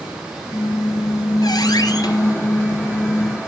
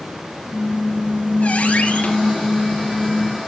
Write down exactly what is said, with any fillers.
(no speech)